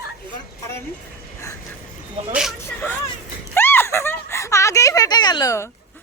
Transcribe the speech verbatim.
আগেই ফেটে গেল।